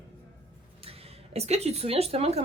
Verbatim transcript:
Est-ce que tu te souviens justement comment